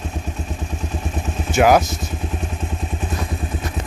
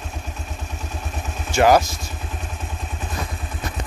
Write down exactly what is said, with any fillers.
just